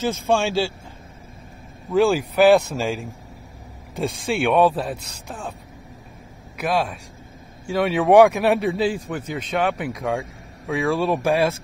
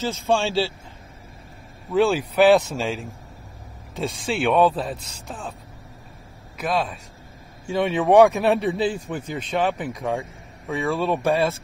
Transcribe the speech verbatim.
just find it really fascinating to see all that stuff. Gosh, you know, and you're walking underneath with your shopping cart or your little basket.